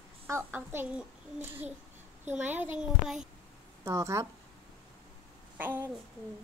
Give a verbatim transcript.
เอาเอาแตงหิวไหมเอาแตงโมไปต่อครับแตง